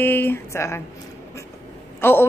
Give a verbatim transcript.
Sa, oo,